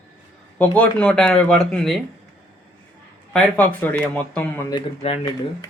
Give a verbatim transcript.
ఒక్కోటి నూట ఎనభై పడుతుంది. ఫైర్ ఫాక్స్ తోడు ఇక మొత్తం మన దగ్గర బ్రాండెడ్.